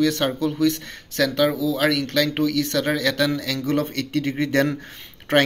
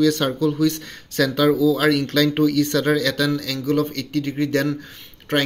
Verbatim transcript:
a circle whose center O are inclined to each other at an angle of eighty degree, then